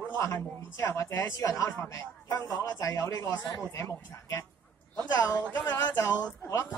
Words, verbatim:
本話係幪面超人或者超人 Ultraman， 香港咧就係有呢個守護者夢翔嘅。咁就今日咧就我諗